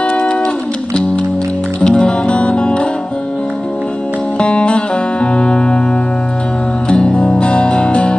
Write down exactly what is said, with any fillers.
(no speech)